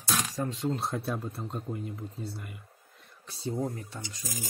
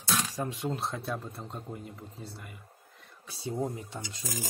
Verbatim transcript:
Samsung хотя бы там какой-нибудь, не знаю, Xiaomi там что-нибудь.